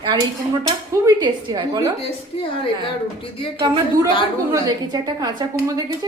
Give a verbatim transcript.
আর এই কুমড়োটা খুবই টেস্টি হয়, বলো টেস্টি। আর এটা রুটি দিয়ে আমরা দু রকম কুমড়ো দেখেছি, একটা কাঁচা কুমড়ো দেখেছি,